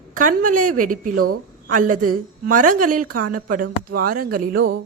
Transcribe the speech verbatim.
கண்மலை வெடிப்பிலோ அல்லது மரங்களில் காணப்படும் துவாரங்களிலோ